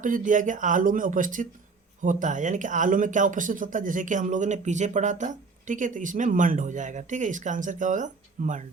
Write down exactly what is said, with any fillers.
पे जो दिया गया आलू में उपस्थित होता है, यानी कि आलू में क्या उपस्थित होता है, जैसे कि हम लोगों ने पीछे पढ़ा था, ठीक है, तो इसमें मंड हो जाएगा, ठीक है, इसका आंसर क्या होगा, मंड।